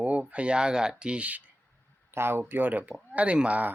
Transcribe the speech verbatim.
ဟိုဖယားကဒီဒါကိုပြောတယ်ပေါ့အဲ့ဒီမှာ